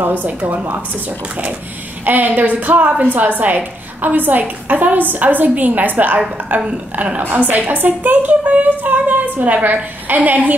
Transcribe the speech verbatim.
I always like go on walks to Circle K, and there was a cop, and so I was like, I was like, I thought I was, I was like being nice, but I, I'm, I don't know. I was like, I was like, thank you for your service, whatever. And then he